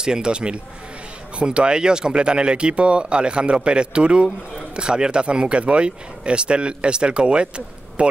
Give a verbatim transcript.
doscientos mil. Junto a ellos completan el equipo Alejandro Pérez Turu, Javier Tazón Muquezboy, Estel, Estel Couet,